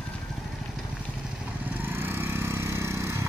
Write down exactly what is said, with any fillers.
(no speech)